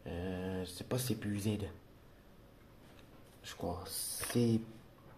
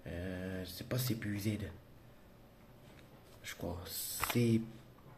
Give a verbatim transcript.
Euh, je sais pas si c'est plus Z. Je crois. C'est